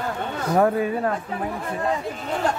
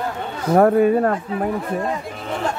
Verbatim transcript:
Nggak ada ini nak main sih.